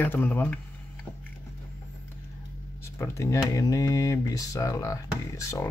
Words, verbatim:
ya teman-teman. Sepertinya ini bisalah disolder.